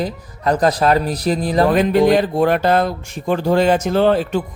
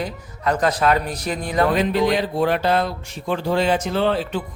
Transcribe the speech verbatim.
হালকা সার মিশিয়ে নিলাম। বগেনভেলিয়ার গোড়াটা শিকড় ধরে গেছিল, একটু